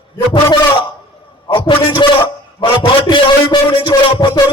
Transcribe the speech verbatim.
ఎప్పుడు కూడా అప్పటి నుంచి కూడా మన పార్టీ ఆవిర్భావం నుంచి కూడా పంతొమ్మిది